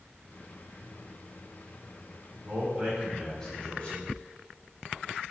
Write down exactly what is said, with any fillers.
Well, thank you, Max and Joseph.